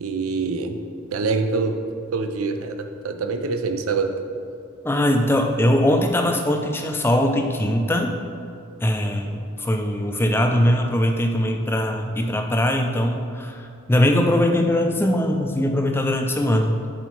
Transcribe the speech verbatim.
E é alegre todo, todo dia, cara. Tá, tá bem interessante sábado. Ah, então, eu ontem tava, ontem tinha sol, ontem quinta, é, foi um feriado, né? Aproveitei também para ir pra praia, então, ainda bem que eu aproveitei durante a semana, consegui aproveitar durante a semana.